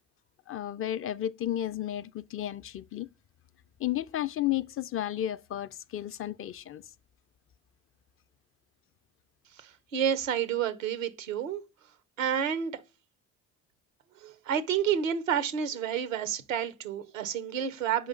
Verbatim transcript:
uh, where everything is made quickly and cheaply. Indian fashion makes us value effort, skills, and patience. Yes, I do agree with you. And I think Indian fashion is very versatile too. A single fabric